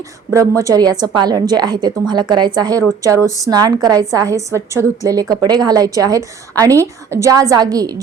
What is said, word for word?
ब्रह्मचर्याचं पालन जे आहे ते तुम्हाला करायचं आहे. रोजच्या रोज स्नान करायचं आहे, स्वच्छ धुतलेले कपडे घालायचे आहेत आणि ज्या जागी